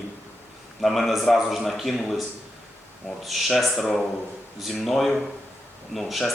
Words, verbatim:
на мене зразу ж накинулись. От, шестеро зі мною, ну, шестеро